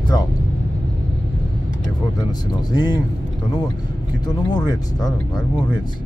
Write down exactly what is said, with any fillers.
Central. Eu vou dando sinalzinho. Tô no, aqui tô no Morretes, tá? Vários Morretes.